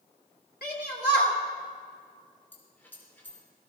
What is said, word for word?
Leave me alone!